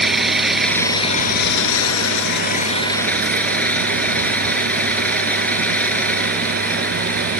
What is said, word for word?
(no speech)